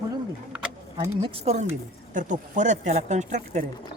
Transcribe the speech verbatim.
खोलून दिली आणि मिक्स करून दिली तर तो परत त्याला कन्स्ट्रक्ट करेल